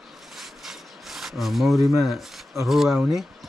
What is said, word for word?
मौरीमा रोग आउने